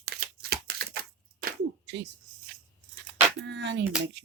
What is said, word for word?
Jeez. I need to make sure.